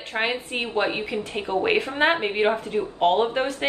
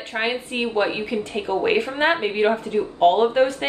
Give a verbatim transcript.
Try and see what you can take away from that. Maybe you don't have to do all of those things.